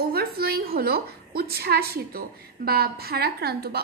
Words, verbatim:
overflowing হলো উচ্ছ্বাসিত বা ভারাক্রান্ত বা